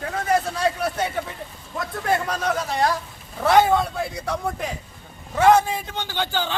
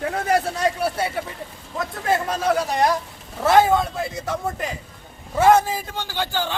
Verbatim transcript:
తెలుగుదేశం నాయకులు వస్తే ఇట్లా పెట్టి వచ్చి బేగమన్నావు కదా, రాయి వాళ్ళ బయటికి తమ్ముంటే రా, నీ ఇంటి ముందుకు వచ్చావు.